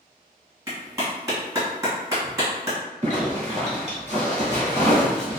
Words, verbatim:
(no speech)